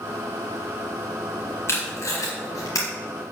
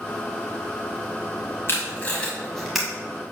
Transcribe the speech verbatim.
(no speech)